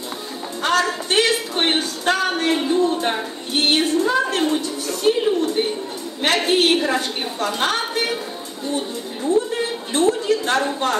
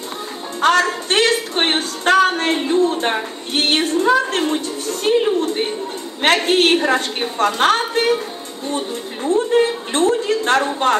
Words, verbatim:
Артисткою стане Люда, її знатимуть всі люди. М'які іграшки фанати будуть люди, люді дарувати.